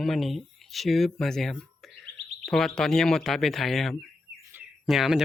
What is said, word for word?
มานี่ชืบมาสิครับเพราะว่าตอนนี้ยังหมดตัดไปไถครับหญ้ามันจะ